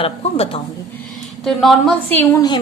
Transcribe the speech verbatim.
आपको बताऊंगी। तो नॉर्मल सी ऊन है